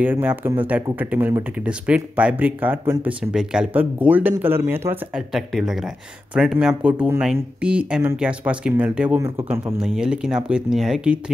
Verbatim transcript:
Rear में आपको मिलता है टू थर्टी मिलीमीटर की डिस्क ब्रेक, पाइप ब्रेक का twenty percent break caliper, golden colour में है, थोड़ा सा अट्रैक्टिव लग रहा है। फ्रंट में आपको टू नाइन्टी एम एम के आसपास की मिलती है, वो मेरे को कंफर्म नहीं है, लेकिन आपको इतनी है कि